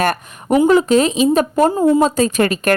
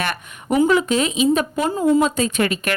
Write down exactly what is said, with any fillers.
உங்களுக்கு இந்த பொன் ஊமத்தை செடி